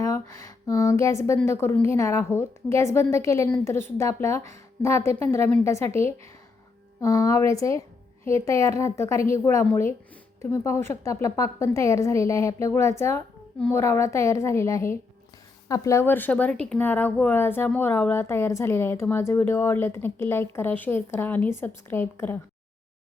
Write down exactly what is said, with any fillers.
Gas बंद करून घेणार आहोत. गॅस बंद केल्यानंतरसुद्धा आपला दहा ते पंधरा मिनटासाठी आवळ्याचे हे तयार राहतं, कारण की गुळामुळे. तुम्ही पाहू शकता आपला पाक पण तयार झालेला आहे. आपल्या गुळाचा मोरावळा तयार झालेला आहे. आपला वर्षभर टिकणारा गुळाचा मोरावळा तयार झालेला आहे. तुम्हाला जर व्हिडिओ आवडला तर नक्की लाईक करा, शेअर करा आणि सबस्क्राईब करा.